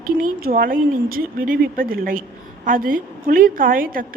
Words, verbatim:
அக்கினி ஜுவாலை நின்று விடுவிப்பதில்லை. அது குளிர் காயத்தக்க